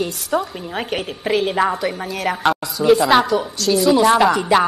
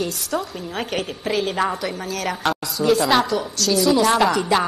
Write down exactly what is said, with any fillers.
chiesto, quindi non è che avete prelevato in maniera, vi è stato, vi sono stati dati